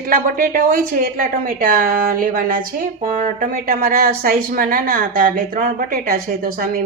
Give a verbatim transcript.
જેટલા બટેટા હોય છે એટલા ટમેટા લેવાના છે, પણ ટમેટા મારા સાઇઝમાં નાના હતા એટલે ત્રણ બટેટા છે તો સામે